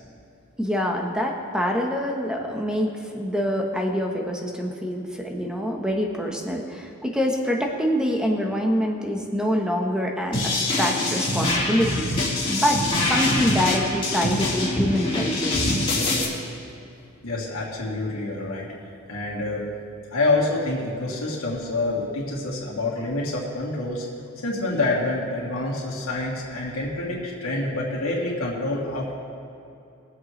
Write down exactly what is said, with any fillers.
Yeah, that parallel uh, makes the idea of ecosystem feels, uh, you know, very personal because protecting the environment is no longer an abstract responsibility, but something directly tied to human well-being. Yes, absolutely, you're right. And uh, I also think ecosystems uh, teaches us about limits of controls, since when the advan- advances science and can predict trend but rarely control outcome.